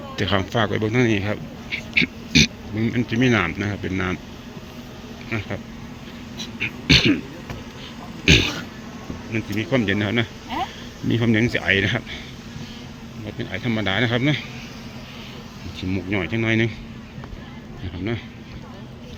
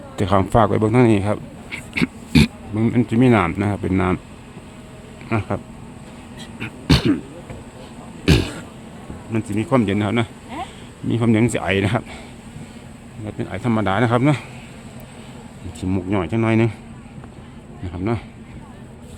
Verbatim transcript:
แต่ข้างฝากไว้บนทั้งนี้ครับมันจะไม่น้ำนะครับเป็นน้ำนะครับ มันจะมีความเย็นนะครับนะมีความเย็นสีไอนะครับมันเป็นไอธรรมดานะครับเนาะชิมหมกหน่อยจังหน่อยนึงนะครับเนาะ